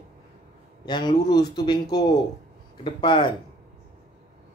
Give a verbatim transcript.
Yang lurus tu bengkok ke depan.